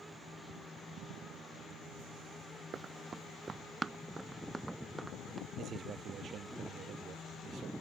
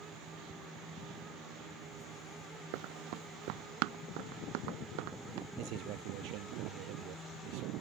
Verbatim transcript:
This is recreation.